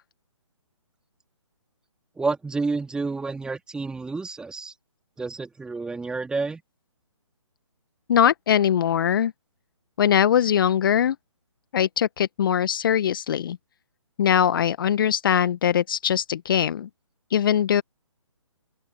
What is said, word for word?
What do you do when your team loses? Does it ruin your day? Not anymore. When I was younger, I took it more seriously. Now I understand that it's just a game. Even though